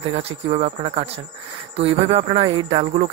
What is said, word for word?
দেখাচ্ছি কীভাবে আপনারা কাটছেন। তো এইভাবে আপনারা এই ডালগুলো